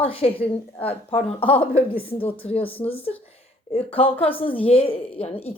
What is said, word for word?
A şehrin, eee, pardon A bölgesinde oturuyorsunuzdur. Eee, kalkarsınız Y yani